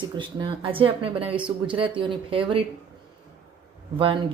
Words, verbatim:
શ્રી કૃષ્ણ। આજે આપણે બનાવીશું ગુજરાતીઓની ફેવરિટ વાનગી